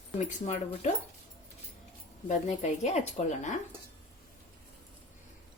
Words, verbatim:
Mix ಮಾಡಿಬಿಟ್ಟು ಬದನೆಕಾಯಿಗೆ ಹಚ್ಕೊಳ್ಳೋಣ.